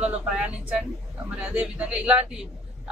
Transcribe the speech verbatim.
ప్రయాణించండి. మరి అదే విధంగా ఇలాంటి